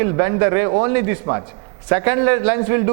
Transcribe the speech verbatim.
will bend the ray only this much. Second lens will do